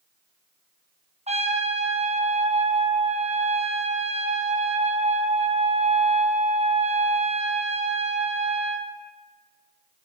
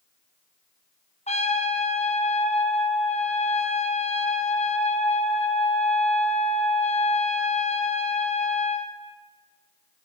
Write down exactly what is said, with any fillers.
(no speech)